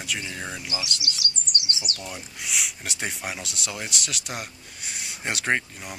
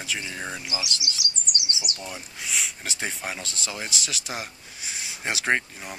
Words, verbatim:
junior year and lost in, in football and in the state finals, and so it's just uh, it was great. You know,